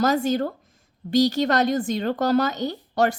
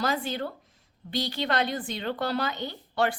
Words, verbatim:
comma zero, B की value zero comma ए और